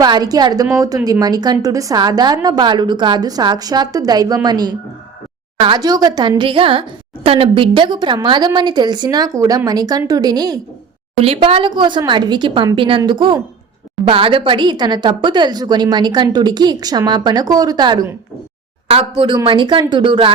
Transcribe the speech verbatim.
వారికి అర్థమవుతుంది మణికంఠుడు సాధారణ బాలుడు కాదు, సాక్షాత్తు దైవమని. రాజు ఒక తండ్రిగా తన బిడ్డకు ప్రమాదం అని తెలిసినా కూడా మణికంఠుడిని పులిపాల కోసం అడవికి పంపినందుకు బాధపడి తన తప్పు తెలుసుకొని మణికంఠుడికి క్షమాపణ కోరుతాడు. అప్పుడు మణికంఠుడు